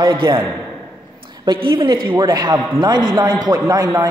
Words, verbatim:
again. But even if you were to have ninety-nine point nine nine